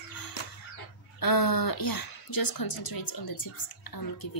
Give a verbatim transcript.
Uh, yeah, just concentrate on the tips I'm giving.